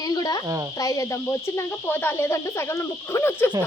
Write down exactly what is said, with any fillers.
నేను కూడా ట్రై చేద్దాం, వచ్చిందాక పోతా, లేదంటే సగంలో ముక్కుని వచ్చేస్తా.